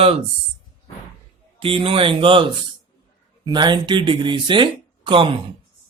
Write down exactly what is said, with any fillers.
Angles तीनों angles नब्बे degree से कम हो।